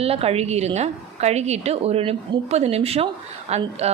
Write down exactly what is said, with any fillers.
நல்லா கழுகிடுங்க. கழுகிட்டு ஒரு முப்பது நிமிஷம் அந்